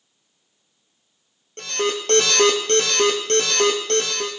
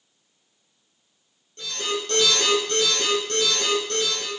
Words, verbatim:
(no speech)